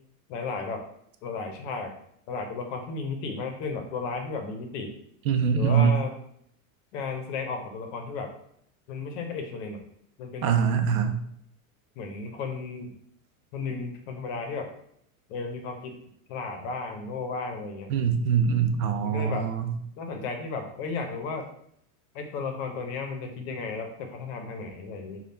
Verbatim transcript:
หลายๆแบบหลายๆฉากหลายๆตัวละครที่มีมิติมากขึ้นแบบตัวร้ายที่แบบมีมิติอือฮึหรือว่าอือฮึการแสดงออกของตัวละครที่แบบมันไม่ใช่พระเอกโชเนนอะมันเป็นอ่าฮะอ่าฮะเหมือนคนคนหนึ่งคนธรรมดาที่แบบเออมีความคิดฉลาดบ้างโง่บ้างอะไรเงี้ยอืมอืมอืมอ๋อมันก็เลยแบบน่าสนใจที่แบบเอ้ยอยากรู้ว่าไอ้ตัวละครตัวเนี้ยมันจะคิดยังไงแล้วจะพัฒนาไปทางไหนอะไรอย่างนี้